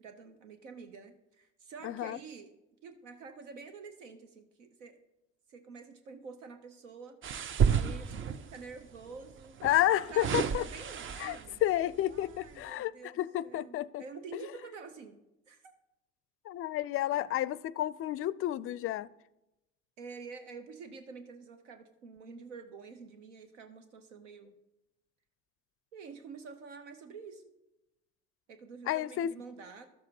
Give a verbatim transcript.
já tô meio que amiga, né? Só que Aham. aí, que aquela coisa bem adolescente, assim, que você, você começa, tipo, a encostar na pessoa, aí você começa a ficar nervoso, Ah, sabe? É bem isso, sabe? sei. Ai, meu Deus do céu. Aí eu não entendi porque eu tava assim. Aí ela, aí você confundiu tudo já. É, e é- aí eu percebia também que às vezes ela ficava, tipo, morrendo de vergonha, assim, de mim, aí ficava uma situação meio... E aí a gente começou a falar mais sobre isso. Aí quando eu vi, eu tava Aí meio que de vocês, mão dada.